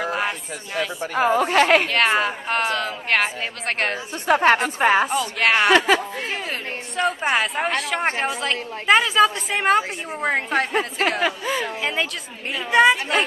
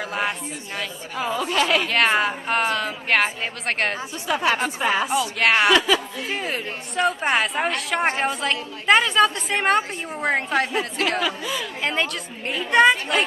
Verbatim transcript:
Last night. Oh, okay. Yeah, um, yeah, it was like a... So stuff happens a, fast. Oh, yeah. Dude, so fast. I was shocked. I was like, that is not the same outfit you were wearing five minutes ago. And they just made that? Like,